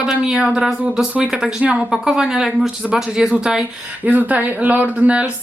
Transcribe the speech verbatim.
Wkładam je od razu do słoika, także nie mam opakowań, ale jak możecie zobaczyć, jest tutaj, jest tutaj Lord Nels